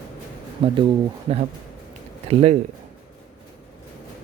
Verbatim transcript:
มาดูนะครับเทเลอร์